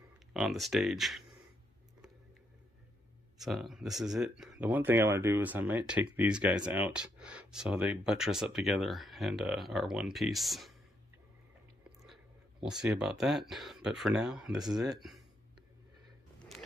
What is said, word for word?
on the stage. So this is it. The one thing I want to do is I might take these guys out so they buttress up together and uh, are one piece. We'll see about that, but for now, this is it.